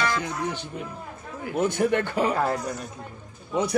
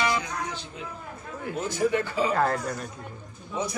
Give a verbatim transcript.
বলছে দেখো বলছে